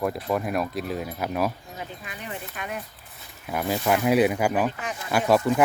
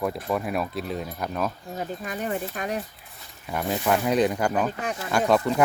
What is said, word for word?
พอจะป้อนให้น้องกินเลยนะครับเนาะสวัสดีค่ะเลยสวัสดีค่ะเลยแม่ควานให้เลยนะครับเนาะขอบคุณครับ